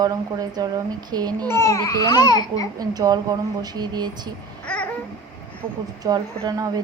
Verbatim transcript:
গরম করে চলো আমি খেয়ে নিই। এদিকে জানো পুকুর জল গরম বসিয়ে দিয়েছি, পুকুর জল ফোটানো হবে